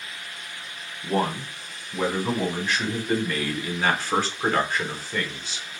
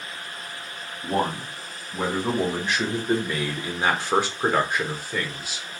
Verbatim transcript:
one. Whether the woman should have been made in that first production of things,